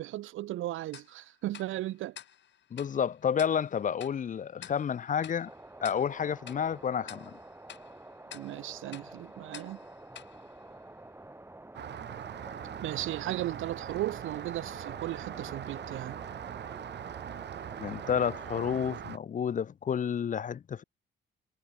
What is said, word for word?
بيحط في اوضته اللي هو عايزه. فاهم انت؟ بالظبط. طب يلا انت بقى قول خمن حاجة، اقول حاجة في دماغك وانا هخمن. ماشي ثانية خليك معايا. ماشي، حاجة من ثلاث حروف موجودة في كل حتة في البيت يعني. من ثلاث حروف موجودة في كل حتة في